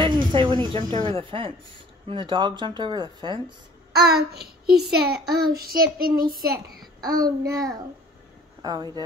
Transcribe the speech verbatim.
What did he say when he jumped over the fence? When the dog jumped over the fence? Um, he said, oh shit, and he said, oh no. Oh, he did?